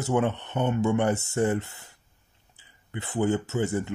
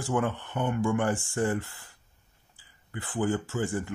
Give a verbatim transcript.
I just want to humble myself before your presence,